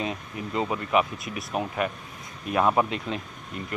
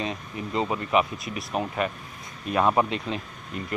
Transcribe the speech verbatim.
इनके ऊपर भी काफ़ी अच्छी डिस्काउंट है। यहाँ पर देख लें इनके